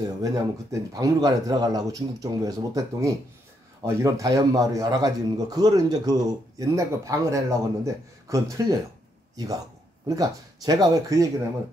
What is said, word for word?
왜냐하면 그때 이제 박물관에 들어가려고 중국 정부에서 모택동이 어, 이런 다연마루 여러 가지 있는 거, 그거를 이제 그 옛날 거 방을 하려고 했는데, 그건 틀려요. 이거하고. 그러니까 제가 왜 그 얘기를 하면,